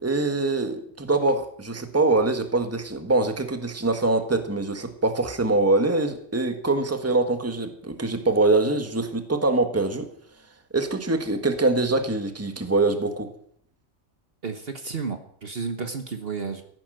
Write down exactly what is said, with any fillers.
Et tout d'abord, je sais pas où aller, j'ai pas de desti- Bon, j'ai quelques destinations en tête, mais je sais pas forcément où aller. Et comme ça fait longtemps que j'ai que j'ai pas voyagé, je suis totalement perdu. Est-ce que tu es que- quelqu'un déjà qui, qui, qui voyage beaucoup? Effectivement, je suis une personne qui voyage.